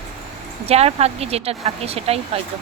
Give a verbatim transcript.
যার ভাগ্যে যেটা থাকে সেটাই হয়তো